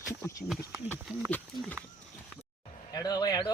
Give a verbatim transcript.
હેડો હવે હેડો